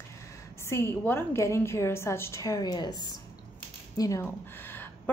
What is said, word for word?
See, what I'm getting here, Sagittarius, you know,